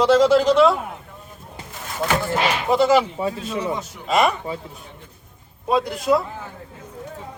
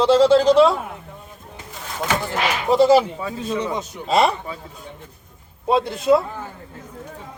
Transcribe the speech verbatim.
কত কত কত কত কম পঁয়ত্রিশশো হ্যাঁ পঁয়ত্রিশশো